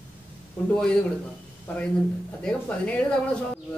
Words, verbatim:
കൊണ്ടുപോയത് ഇവിടുന്ന് പറയുന്നുണ്ട്. അദ്ദേഹം പതിനേഴ് തവണ